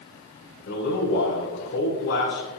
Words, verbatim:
In a little while, a cold blast